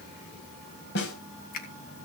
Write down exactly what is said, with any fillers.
(no speech)